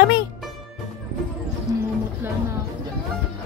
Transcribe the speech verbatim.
Kami. Mumutla na ako.